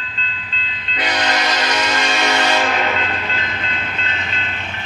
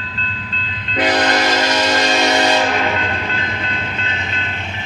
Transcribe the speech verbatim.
(no speech)